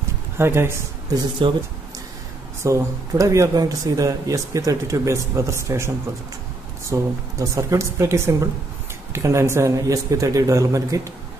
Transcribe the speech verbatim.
Hi guys, this is Jobit. So today we are going to see the E S P thirty-two based weather station project. So the circuit is pretty simple. It contains an E S P thirty-two development kit